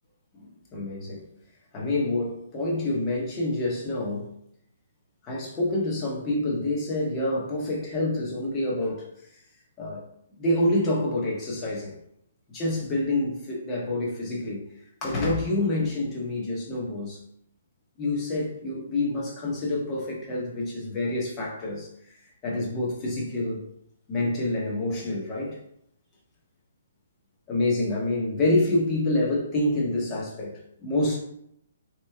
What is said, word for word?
Amazing. I mean, what point you mentioned just now, I've spoken to some people, they said, yeah, perfect health is only about, uh, they only talk about exercising, just building fi- their body physically. But what you mentioned to me just now was, you said you, we must consider perfect health, which is various factors, that is both physical, mental, and emotional, right? Amazing. I mean, very few people ever think in this aspect. Most